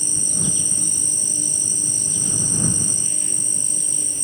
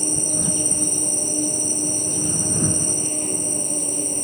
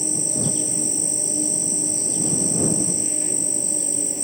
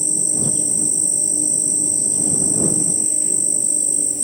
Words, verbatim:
(no speech)